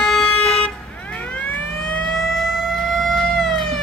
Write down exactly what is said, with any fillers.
(no speech)